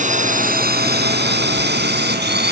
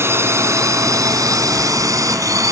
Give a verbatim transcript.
(no speech)